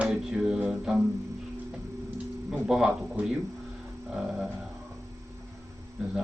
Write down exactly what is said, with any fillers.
Там ну, багато корів. Не знаю.